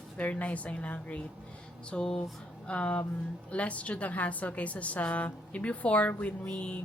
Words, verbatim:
Very nice ang ilang rate. So, um, less jud ang hassle kaysa sa before when we